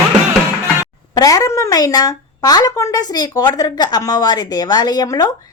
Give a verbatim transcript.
ప్రారంభమైన పాలకొండ శ్రీ కోటదుర్గ అమ్మవారి దేవాలయంలో